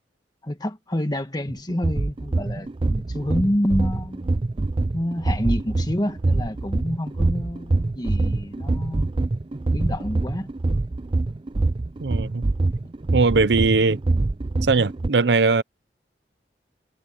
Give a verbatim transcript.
hơi thấp, hơi downtrend xíu, hơi gọi là xu hướng nó, nó hạ nhiệt một xíu á, nên là cũng không có gì nó biến động quá. Ừ. Đúng rồi, bởi vì sao nhỉ, đợt này là